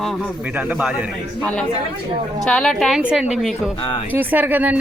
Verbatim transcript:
మీదంతా బాగా జరిగింది. చాలా థ్యాంక్స్ అండి మీకు. చూసారు కదండి.